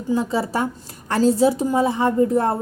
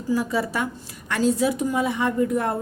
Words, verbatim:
न करता. आणि जर तुम्हाला हा व्हिडिओ आवड